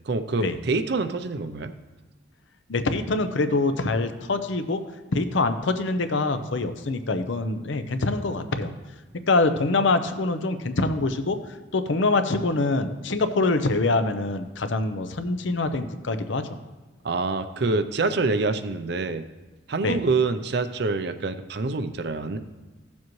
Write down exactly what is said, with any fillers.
그럼 그 네. 데이터는 터지는 건가요? 네, 데이터는 그래도 잘 터지고 데이터 안 터지는 데가 거의 없으니까 이건 네, 괜찮은 것 같아요. 그러니까 동남아 치고는 좀 괜찮은 곳이고 또 동남아 치고는 싱가포르를 제외하면은 가장 뭐 선진화된 국가기도 하죠. 아, 그 지하철 얘기하셨는데 네. 한국은 지하철 약간 방송 있잖아요.